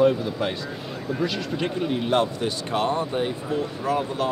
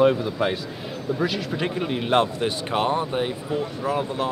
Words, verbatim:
over the place. The British particularly love this car. They've bought rather large